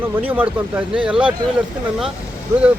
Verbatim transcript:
ಮನವಿ ಮಾಡ್ಕೊತಾ ಇದ್ದೀನಿ ಎಲ್ಲ ಟೂ ವೀಲರ್ಸ್ಗೆ ನನ್ನ